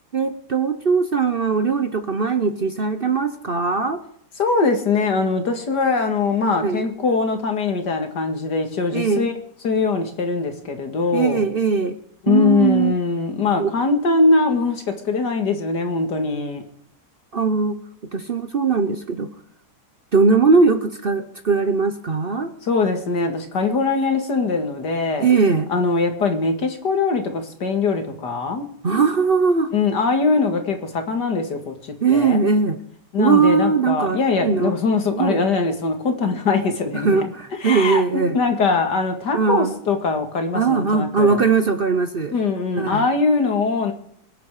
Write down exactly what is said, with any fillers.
えっと、お嬢さんはお料理とか毎日されてますか？そうですね。あの、私は、あの、まあ、はい。健康のためにみたいな感じで、一応自ええ、炊するようにしてるんですけれええ、ど、ええ。うーうーん。ん、まあ、簡単なものしか作れないんですよね、本当に。あー、私もそうなんですけど、どんなものをよく使う、作られますか？そうですね。私、カリフォルニアに住んでるのえで、え。あの、やっぱりメキシコ料理とかスペイン料理とか、ああ、うん、ああいうのが結構盛んなんですよ、こっちっええ、て。ええ。うなんで、なわあ、んか、いなんかやいや、なんかいいな。そんな、そ、あれ、あれなんです、そんな凝ったのないですよね。ええ、ええ、ええ。なんか、あの、タコあスとかわかりあ、ますなんとなああ、あ、わかりく。ます、わかります。うんうん。ああはい。いうのを